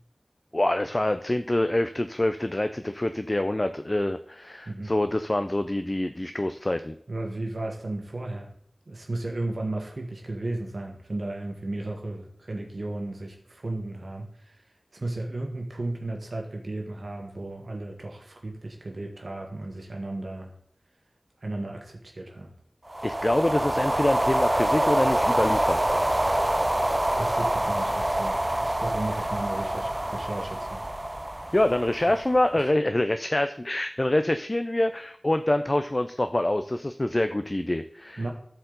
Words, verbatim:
Boah, das war zehnte, elfte, zwölfte, dreizehnte, vierzehnte. Jahrhundert. Äh, Mhm. so, das waren so die, die, die Stoßzeiten. Aber wie war es dann vorher? Es muss ja irgendwann mal friedlich gewesen sein, wenn da irgendwie mehrere Religionen sich gefunden haben. Es muss ja irgendeinen Punkt in der Zeit gegeben haben, wo alle doch friedlich gelebt haben und sich einander, einander akzeptiert haben. Ich glaube, das ist entweder ein Thema für sich oder nicht überliefert. Das würde mich mal interessieren. Das mache ich mal eine Recherche, Recherche zu. Ja, dann recherchen wir, äh, Re äh, Recherchen, dann recherchieren wir und dann tauschen wir uns nochmal aus. Das ist eine sehr gute Idee. Na,